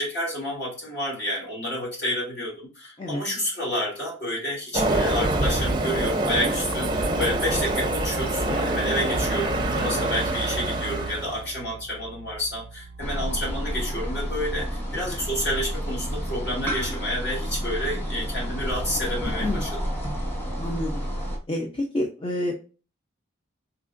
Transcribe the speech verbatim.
her zaman vaktim vardı yani onlara vakit ayırabiliyordum. Ama Evet. şu sıralarda, böyle, hiç, eee, arkadaşlarımı görüyorum ayaküstü, böyle, beş dakika konuşuyoruz, sonra hemen eve geçiyorum. Sonrasında belki bir işe gidiyorum ya da akşam antrenmanım varsa hemen antrenmana geçiyorum ve, böyle, birazcık sosyalleşme konusunda problemler yaşamaya ve hiç, böyle, eee, kendimi rahat hissedememeye Hımm. başladım. Anladım. Eee, peki, eee